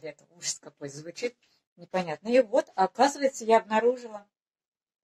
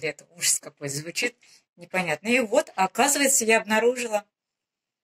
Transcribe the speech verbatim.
Это ужас какой звучит, непонятно. И вот, оказывается, я обнаружила